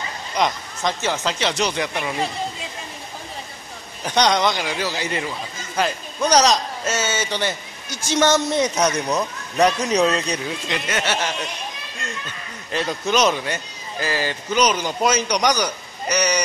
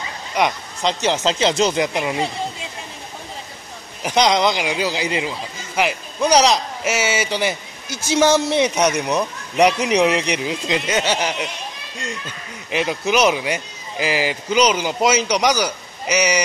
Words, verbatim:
あ、さっきはさっきは上手やったのに。ああ、分かる、量が入れるわ。はい。ほんなら、えーとね、いちまんメーターでも楽に泳げるえっと、クロールね。えーと、クロールのポイント、まず、えー